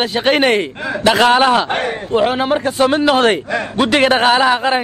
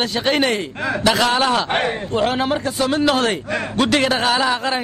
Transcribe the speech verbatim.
shaqeynay dhaqaalaha wuxuuna marka soo mid noqday guddiga dhaqaalaha qaran